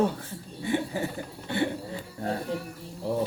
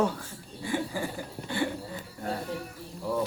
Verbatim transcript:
Oh.